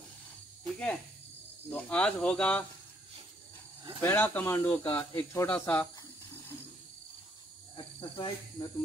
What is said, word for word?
ठीक है। तो आज होगा पैरा कमांडो का एक छोटा सा एक्सरसाइज। मैं